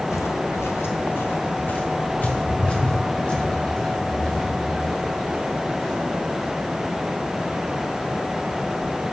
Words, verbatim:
(no speech)